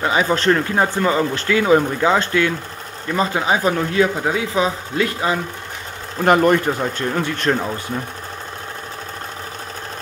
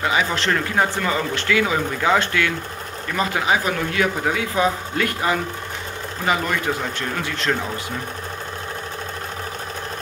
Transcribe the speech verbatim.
dann einfach schön im Kinderzimmer irgendwo stehen oder im Regal stehen. Ihr macht dann einfach nur hier Batteriefach, Licht an und dann leuchtet das halt schön und sieht schön aus. Ne?